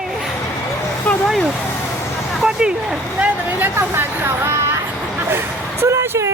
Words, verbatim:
How are you? What do you have?